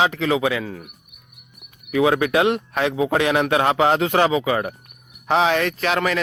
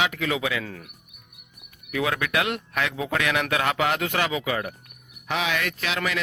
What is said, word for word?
आठ किलो पर्यंत. Pure beetle हा एक बोकड. यानंतर हा पहा दुसरा बोकड. हा आहे चार महिन्याचा